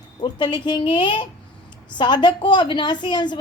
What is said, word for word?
उत्तर लिखेंगे साधक को अविनाशी अंश